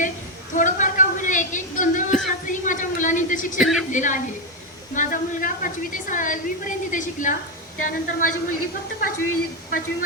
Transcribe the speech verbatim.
थोडंफार का होईना एक एक दोन दोन वर्षाचंही माझ्या मुलांनी इथे शिक्षण घेतलेलं आहे. माझा मुलगा पाचवी ते सहावी पर्यंत इथे शिकला. त्यानंतर माझी मुलगी फक्त पाचवी पाचवी